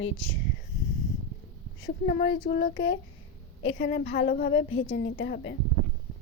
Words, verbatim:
মরিচ শুকনো মরিচগুলোকে এখানে ভালোভাবে ভেজে নিতে হবে।